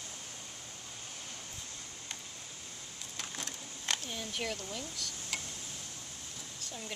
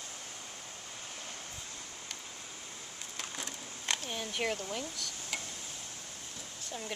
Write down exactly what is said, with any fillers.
And here are the wings. So I'm going